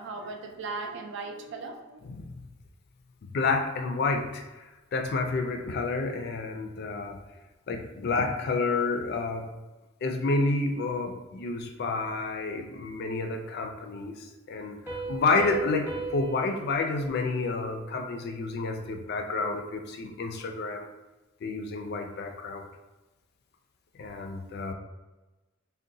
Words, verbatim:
How about the black and white color? Black and white. That's my favorite color, and uh, like black color uh, is mainly uh, used by many other companies, and white like for white, white is many uh, companies are using as their background. If you've seen Instagram, they're using white background, and uh,